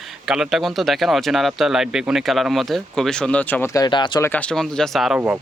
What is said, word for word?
কালারটা কিন্তু দেখেন অরিজিনাল আপনার লাইট বেগুনি কালারের মধ্যে খুবই সুন্দর চমৎকার। এটা আসলে কাজটা কিন্তু জাস্ট আরও ওয়াও,